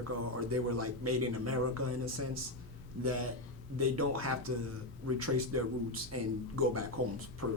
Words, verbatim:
or they were like made in America in a sense, that they don't have to retrace their roots and go back home per,